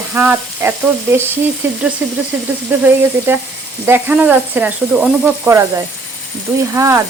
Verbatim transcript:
হাত এত বেশি ছিদ্র ছিদ্র ছিদ্র ছিদ্র হয়ে গেছে, এটা দেখানো যাচ্ছে না, শুধু অনুভব করা যায়। দুই হাত